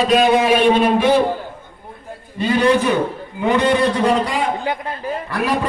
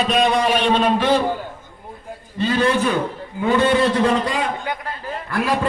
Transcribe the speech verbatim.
దేవాలయం నందు ఈ రోజు మూడో రోజు కనుక అన్న